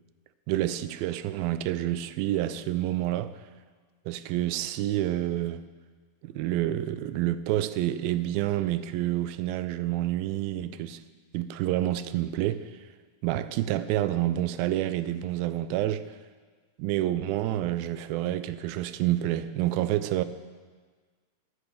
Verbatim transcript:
de la situation dans laquelle je suis à ce moment-là. Parce que si euh, le, le poste est, est bien, mais que au final je m'ennuie et que c'est plus vraiment ce qui me plaît, bah quitte à perdre un bon salaire et des bons avantages, mais au moins euh, je ferai quelque chose qui me plaît. Donc en fait, ça va